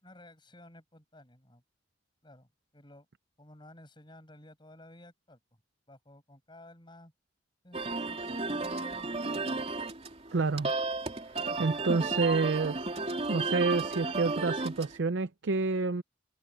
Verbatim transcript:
una reacción espontánea, ¿no? Claro, que lo, como nos han enseñado en realidad toda la vida actual, pues, bajo con calma. Claro. Entonces, no sé si es que otras situaciones que